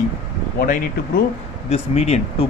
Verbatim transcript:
What I need to prove? This median two